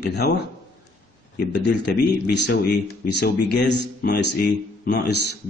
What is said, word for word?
الهواء، يبقى دلتا بي بيساوي ايه؟ بيساوي بي جاز ناقص ايه؟ ناقص